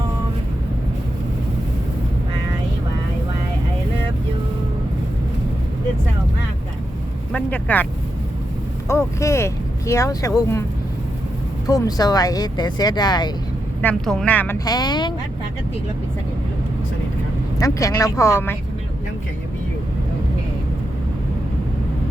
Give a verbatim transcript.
why why why I love you ตื่นเช้ามากกันบรรยากาศโอเคเขียวชอุ่มพุ่มสวยแต่เสียดายนำทงหน้ามันแห้งบ้านฝากระติกเราปิดสนิทไหมลูกสนิทครับน้ำแข็งเราพอไหมน้ำแข็งยังมีอยู่โอเค